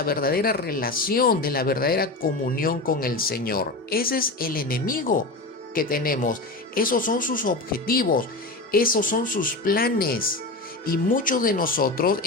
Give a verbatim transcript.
verdadera relación, de la verdadera comunión con el Señor. Ese es el enemigo que tenemos. Esos son sus objetivos, esos son sus planes. Y muchos de nosotros